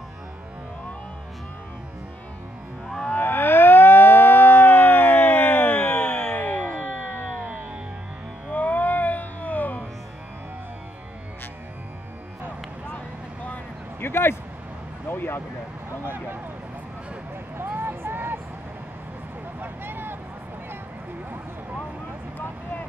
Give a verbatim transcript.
You guys, no yelling there. Don't let yelling.